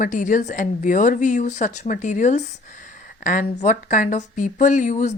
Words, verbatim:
materials and where we use such materials and what kind of people use